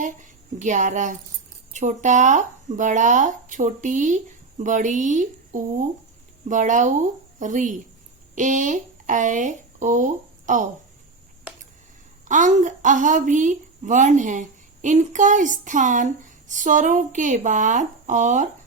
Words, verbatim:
ग्यारह। छोटा बड़ा छोटी बड़ी ऊ बड़ा ऊ री ए ऐ ओ औ। अंग अह भी वर्ण है। इनका स्थान स्वरों के बाद और